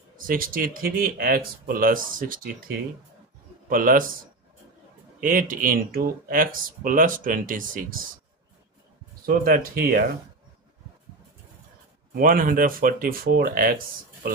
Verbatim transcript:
Sixty three x plus sixty three plus eight into x plus twenty-six. So that here one hundred forty-four x